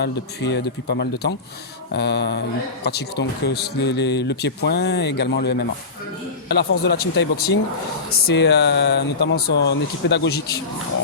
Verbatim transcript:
depuis, depuis pas mal de temps. Euh, il pratique donc les, les, le pied-point et également le M M A. La force de la team Thai Boxing, c'est euh, notamment son équipe pédagogique.